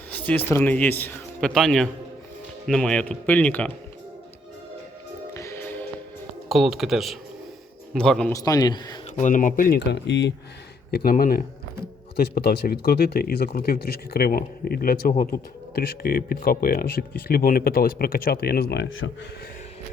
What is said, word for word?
З цієї сторони є питання, немає тут пильника. Колодки теж в гарному стані, але нема пильника і, як на мене, хтось питався відкрутити і закрутив трішки криво. І для цього тут трішки підкапує жидкість. Либо вони питались прокачати, я не знаю що.